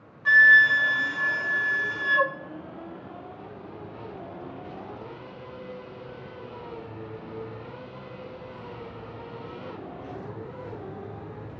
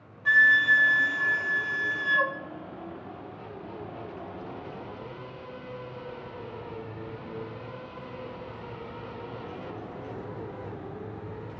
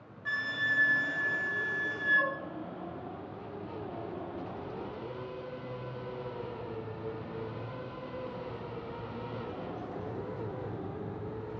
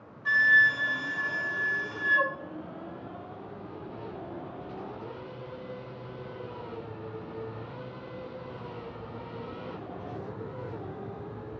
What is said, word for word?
(no speech)